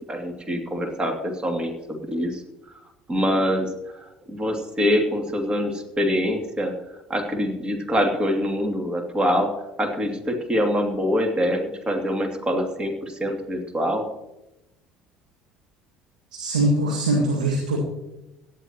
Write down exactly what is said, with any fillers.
a gente conversar pessoalmente sobre isso, mas você, com seus anos de experiência, acredita, claro que hoje no mundo atual, acredita que é uma boa ideia de fazer uma escola cem por cento virtual? cem por cento virtual.